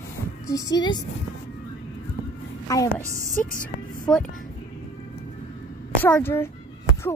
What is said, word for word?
Do you see this? I have a six foot charger